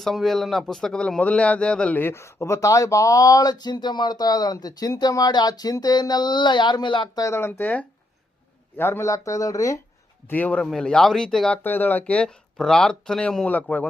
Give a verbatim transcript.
ಸಮುವೇಲನ ಪುಸ್ತಕದಲ್ಲಿ ಮೊದಲನೇ ಅಧ್ಯಾಯದಲ್ಲಿ ಒಬ್ಬ ತಾಯಿ ಭಾಳ ಚಿಂತೆ ಮಾಡ್ತಾ ಇದ್ದಾಳಂತೆ. ಚಿಂತೆ ಮಾಡಿ ಆ ಚಿಂತೆಯನ್ನೆಲ್ಲ ಯಾರ ಮೇಲೆ ಆಗ್ತಾ ಇದ್ದಾಳಂತೆ? ಯಾರ ಮೇಲೆ ಆಗ್ತಾ ಇದ್ದಾಳ್ರಿ? ದೇವರ ಮೇಲೆ. ಯಾವ ರೀತಿಯಾಗಿ ಆಗ್ತಾ ಇದ್ದಾಳಕ್ಕೆ? ಪ್ರಾರ್ಥನೆಯ ಮೂಲಕವಾಗಿ.